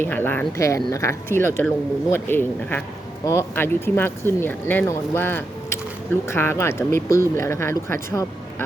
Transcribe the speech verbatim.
หาร้านแทนนะคะที่เราจะลงมือนวดเองนะคะเพราะอายุที่มากขึ้นเนี่ยแน่นอนว่าลูกค้าก็อาจจะไม่ปลื้มแล้วนะคะลูกค้าชอบ